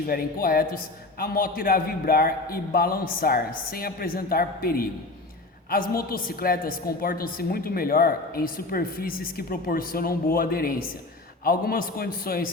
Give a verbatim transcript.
estiverem corretos, a moto irá vibrar e balançar sem apresentar perigo. As motocicletas comportam-se muito melhor em superfícies que proporcionam boa aderência. Algumas condições